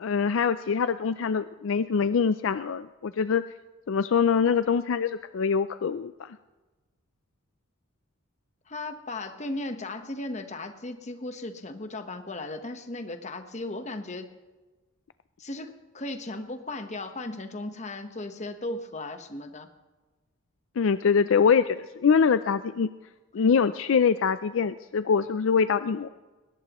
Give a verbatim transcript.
嗯、呃，还有其他的中餐都没什么印象了。我觉得怎么说呢，那个中餐就是可有可无吧。他把对面炸鸡店的炸鸡几乎是全部照搬过来的，但是那个炸鸡我感觉其实可以全部换掉，换成中餐，做一些豆腐啊什么的。嗯，对对对，我也觉得是，因为那个炸鸡，你你有去那炸鸡店吃过，是不是味道一模？